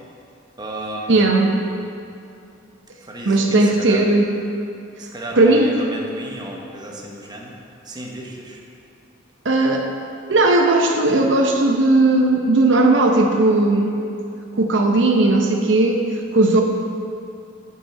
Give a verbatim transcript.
Yeah. Mas tem que se calhar, ter. se calhar Para óleo de mim, amendoim ou alguma coisa assim do género. Sim, diz, diz. ah, não, eu gosto, eu gosto de, do normal, tipo, com o caldinho e não sei o quê, com os ovos.